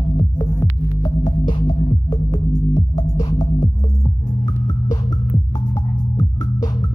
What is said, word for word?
(no speech)